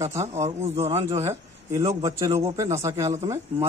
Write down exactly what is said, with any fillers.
था और उस दौरान जो है ये लोग बच्चे लोगों पे नशा की हालत में